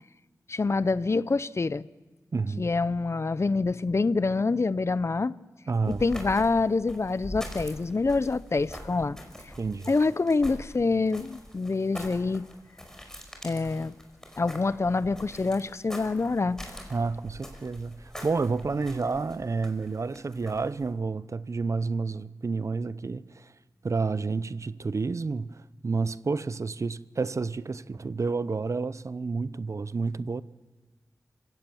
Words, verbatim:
chamada Via Costeira, que Uhum. é uma avenida assim bem grande, à beira-mar, e Ah, tem vários e vários hotéis. Os melhores hotéis ficam lá. entendi. Aí eu recomendo que você veja aí algum hotel na Via Costeira, eu acho que você vai adorar. Ah, com certeza. Bom, eu vou planejar é, melhor essa viagem. Eu vou até pedir mais umas opiniões aqui para a gente de turismo. Mas, poxa, essas, dis- essas dicas que tu deu agora, elas são muito boas, muito boas